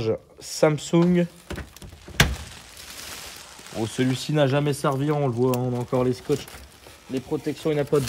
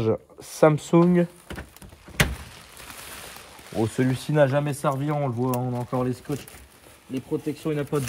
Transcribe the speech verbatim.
Samsung. Bon, celui-ci n'a jamais servi, on le voit, on a encore les scotch. Les protections, il n'y a pas de